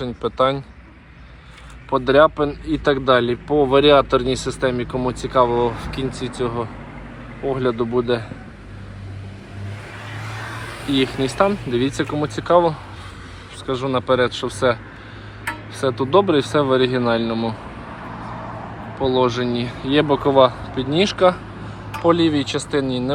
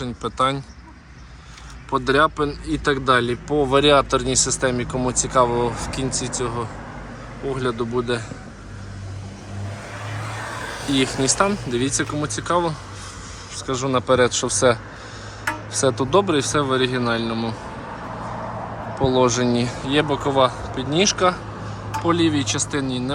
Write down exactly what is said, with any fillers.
питань, подряпин і так далі. По варіаторній системі, кому цікаво, в кінці цього огляду буде їхній стан. Дивіться, кому цікаво. Скажу наперед, що все, все тут добре і все в оригінальному положенні. Є бокова підніжка по лівій частині.